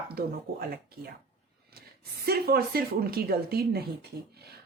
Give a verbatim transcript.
दोनों को अलग किया। सिर्फ और सिर्फ उनकी गलती नहीं थी।